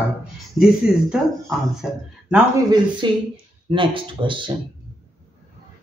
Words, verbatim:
This is the answer. Now we will see next question.